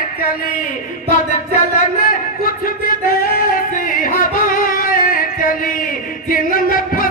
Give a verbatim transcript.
चली पद चलन कुछ विदेशी हवाएं चली जिनमें